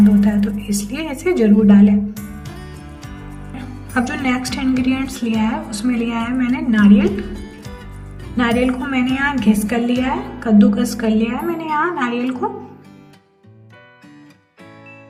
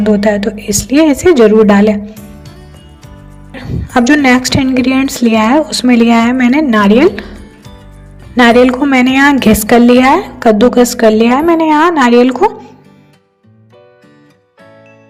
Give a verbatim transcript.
होता है, तो इसलिए इसे ज़रूर डालें। अब जो नेक्स्ट इंग्रेडिएंट्स लिया है उसमें लिया है मैंने नारियल। नारियल को मैंने यहाँ घिस कर लिया है, कद्दूकस कर लिया है मैंने यहाँ नारियल को।